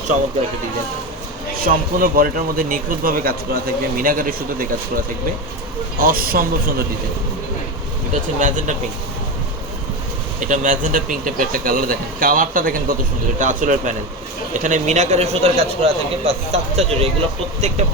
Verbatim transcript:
চমৎকার একটা ডিজাইন, সম্পূর্ণ বডিটার মধ্যে নিখুঁতভাবে কাজ করা থাকবে, মিনাকারি সুতোতে কাজ করা থাকবে, অসম্ভব সুন্দর ডিজাইন। এটা হচ্ছে ম্যাজেন্টা পিঙ্ক, এটা ম্যাজেন্টা পিঙ্ক টাইপের একটা কালার, দেখেন কালারটা দেখেন কত সুন্দর। এটা আঁচলের প্যানেল, এখানে মিনাকারি সুতার কাজ করা থাকে, প্লাস সাচ্চা জড়ি, এগুলো প্রত্যেকটা